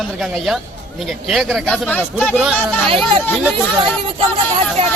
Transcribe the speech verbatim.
வந்திருக்காங்க ஐயா, நீங்க கேக்குற காசு நாங்க கொடுக்குறோம்.